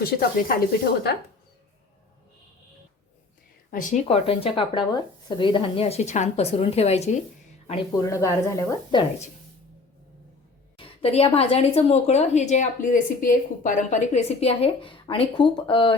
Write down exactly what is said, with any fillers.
खुशीत आपली थालीपीठं होतात. अशी कॉटनच्या कापडावर सगळी धान्य अशी छान पसरून ठेवायची आणि पूर्ण गार झाल्यावर दळायची. तर या भाजणीचं मोकळं ही जे आपली रेसिपी आहे खूप पारंपरिक रेसिपी आहे आणि खूप